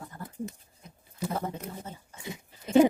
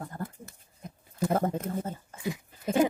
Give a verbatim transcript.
Pasaba. Yung harap ba? Pwede lang may pala. As in. Excelente.